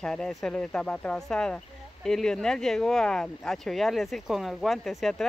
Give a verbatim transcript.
Eso le estaba atrasada y Lionel llegó a, a chollarle así con el guante hacia atrás.